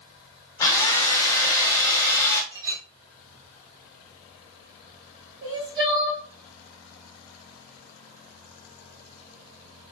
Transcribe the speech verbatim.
(no speech)